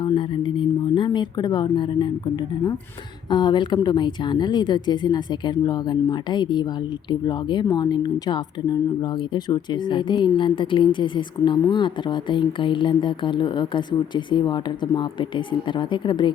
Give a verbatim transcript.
ఉన్నారండి, నేను బాగున్నా, మీరు కూడా బాగున్నారని అనుకుంటున్నాను. Welcome to my channel. ఇది వచ్చేసి నా సెకండ్ వ్లాగ్ అనమాట. ఇది వాళ్ళ వ్లాగే. మార్నింగ్ నుంచి ఆఫ్టర్నూన్ వ్లాగ్ అయితే షూట్ చేసి అయితే ఇల్లంతా క్లీన్ చేసేసుకున్నాము. ఆ తర్వాత ఇంకా ఇల్లంతా కలు కసు చేసి వాటర్తో మాప్ పెట్టేసిన తర్వాత ఇక్కడ బ్రేక్